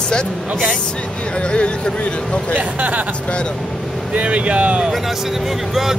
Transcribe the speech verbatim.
Set. Okay. See, yeah, you can read it. Okay. It's better. There we go. When I see the movie Girl